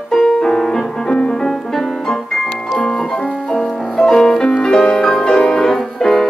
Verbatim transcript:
(no speech)